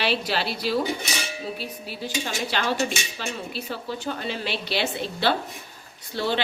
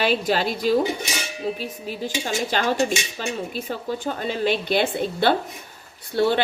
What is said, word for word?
એક જારી જેવું મૂકી દીધું છે. તમે ચાહો તો ડીશ પણ મૂકી શકો છો. અને મેં ગેસ એકદમ સ્લો